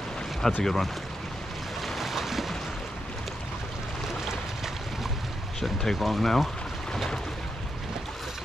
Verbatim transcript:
That's a good one. Shouldn't take long now.